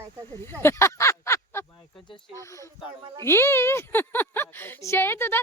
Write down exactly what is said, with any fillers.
शेळी दुधात